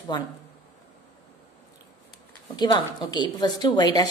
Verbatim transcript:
one. ஓகேவா? Okay, இப்போ first y dash